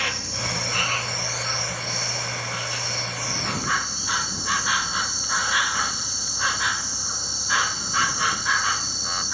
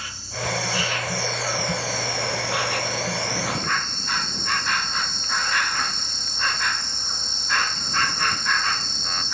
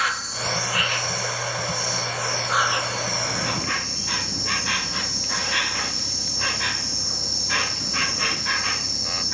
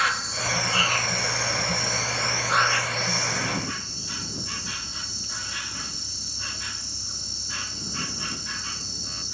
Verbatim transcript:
(no speech)